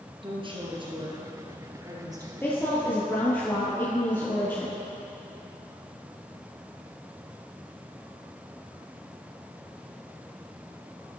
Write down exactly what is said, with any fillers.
Don't show it to your Earth instrument. Basalt is a brownish rock of igneous origin.